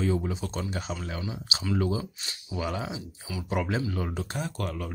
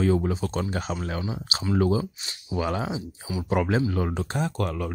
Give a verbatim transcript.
yóbbu la fa kon nga xam lew na xam Louga voilà amul problème loolu du cas quoi loolu